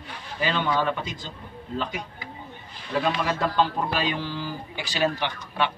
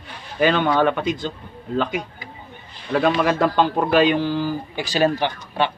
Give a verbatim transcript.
Ayan o mga kalapatids, oh. Laki. Talagang magandang pangpurga yung excellent rock. rock.